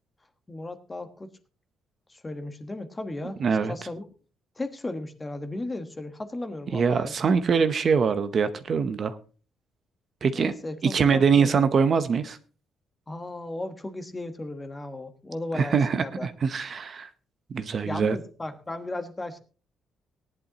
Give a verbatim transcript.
Murat Dalkılıç söylemişti değil mi? Tabii ya. Biz Evet. kasalım. Tek söylemişti herhalde. Birileri söylemiş. Hatırlamıyorum vallahi Ya ya. sanki öyle bir şey vardı diye hatırlıyorum da. Peki Neyse iki çok medeni insanı koymaz mıyız? aa o çok eskiye götürdü beni ha o. O da bayağı eskilerden. Güzel güzel. Yalnız bak ben birazcık daha